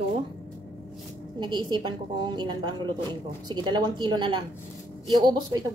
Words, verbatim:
So, nag-iisipan ko kung ilan ba ang lulutuin ko. Sige, dalawang kilo na lang. Iuubos ko ito